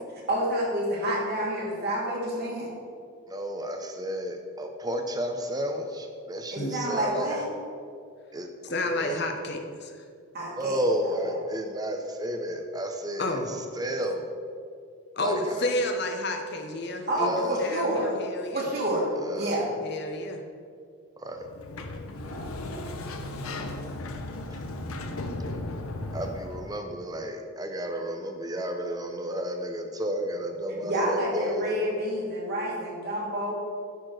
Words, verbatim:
Oh, so it's hot down here in the South, what you saying? No, I said a pork chop sandwich. That shit it sound like what? It sound like hotcakes. Oh, I did not say that. I said oh. sell. Oh, like sell like hotcakes, yeah. Oh, for sure. Hell yeah. For sure. Uh, yeah. Hell yeah. Right. I be remembering, like, I gotta remember, y'all really don't know how a nigga talk. I gotta dumb my Y'all got that red beans and rice and gumbo.